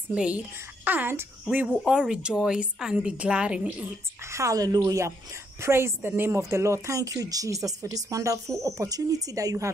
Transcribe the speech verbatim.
made, and we will all rejoice and be glad in it. Hallelujah. Praise the name of the Lord. Thank you, Jesus, for this wonderful opportunity that you have